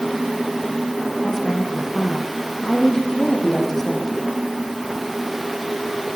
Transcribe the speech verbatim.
That's Frank. Wow. I only do care if you like to stop.